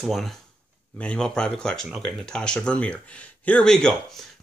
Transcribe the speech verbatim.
One, Manuel Private Collection. Okay, Natasha Vermeer. Here we go.